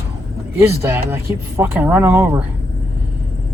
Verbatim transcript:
is that? I keep fucking running over.